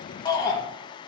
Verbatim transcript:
(no speech)